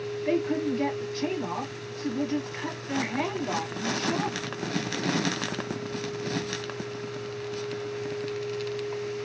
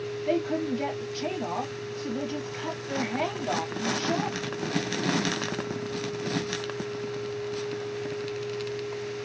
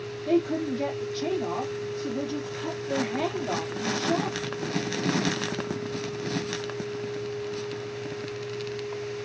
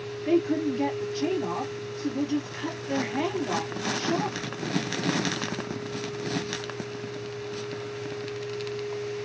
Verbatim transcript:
They couldn't get the chain off, so they just cut their hand off and shot.